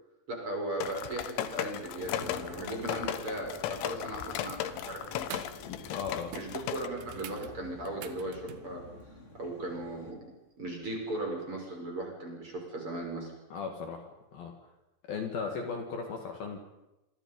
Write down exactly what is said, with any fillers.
لأ، هو بقى في حاجات trend ديّة هاجيب منها مشكلة خلاص أنا هاخد منها مش عارف آه، مش دي الكورة مثلًا اللي الواحد كان متعود اللي هو يشوفها أو كانوا مش دي الكورة اللي في مصر اللي الواحد كان بيشوفها زمان مثلًا. اه بصراحة اه انت سيبك بقى من الكورة في مصر عشان